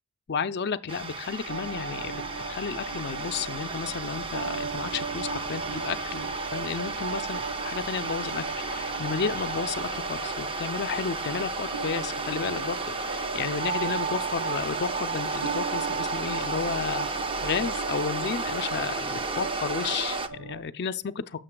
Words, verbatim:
وعايز أقول لك لأ بتخلّي كمان يعني بت بتخلّي الأكل ما يبوظش، إن أنت مثلًا لو أنت أنت معاكش فلوس حرفيًا تجيب أكل فاهم، لإن ممكن مثلًا حاجة تانية تبوّظ الأكل، إنما دي لأ ما تبوّظش الأكل خالص، وبتعملها حلو وبتعملها في وقت قياسي، خلّي بالك برضه، يعني من ناحية إنها بتوفّر بتوفّر بن بتوفّر اس اسمه إيه، اللي هو غاز أو بنزين، يا باشا بتوفّر وِش، يعني ه في ناس ممكن تفك